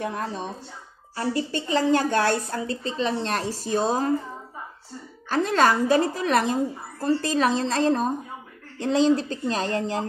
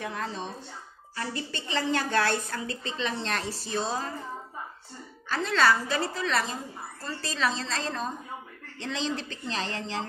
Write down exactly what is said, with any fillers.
Yung ano, ang dipik lang niya guys, ang dipik lang niya is yung ano lang, ganito lang, yung kunti lang, yan ayun oh. Yan lang yung dipik niya, yan yan.